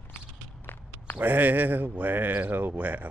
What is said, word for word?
Well, well, well.